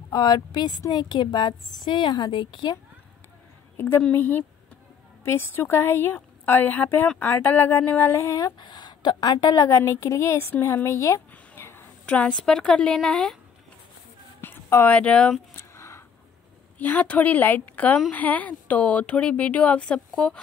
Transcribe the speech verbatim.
और पीसने के बाद से यहाँ देखिए एकदम मिही पीस चुका है ये। और यहाँ पे हम आटा लगाने वाले हैं अब। तो आटा लगाने के लिए इसमें हमें ये ट्रांसफ़र कर लेना है। और यहाँ थोड़ी लाइट कम है तो थोड़ी वीडियो आप सबको